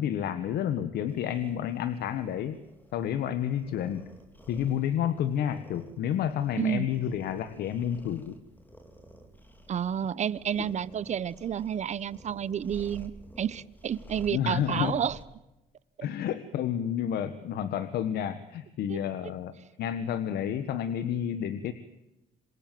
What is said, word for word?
vì làng đấy rất là nổi tiếng thì anh bọn anh ăn sáng ở đấy, sau đấy bọn anh mới di chuyển. Thì cái bún đấy ngon cực nha, kiểu nếu mà sau này Ừ. mà em đi du lịch Hà Giang thì em nên thử. Ờ, em em đang đoán câu chuyện là chết rồi hay là anh ăn xong anh bị đi anh anh, anh bị Tào Tháo không? Không, nhưng mà hoàn toàn không nha. Thì uh, ngăn xong rồi lấy xong anh mới đi đến cái